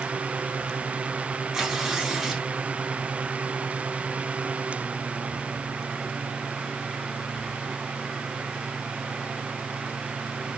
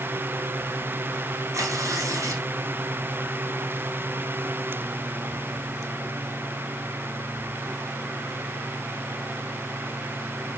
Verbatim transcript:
(no speech)